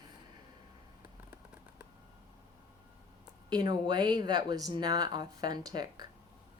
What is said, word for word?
in a way that was not authentic